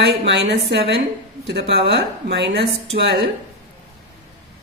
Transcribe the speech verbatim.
by minus seven to the power minus twelve